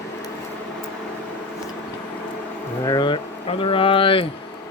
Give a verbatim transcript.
There, other eye.